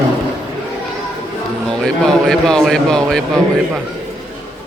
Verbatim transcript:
Okay pa, okay pa, okay pa, okay pa, okay pa.